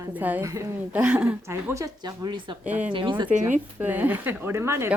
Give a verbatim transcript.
네. 잘했습니다. 잘 보셨죠? 물리수업. 네, 재밌었죠? 너무 재밌어요. 네. 오랜만에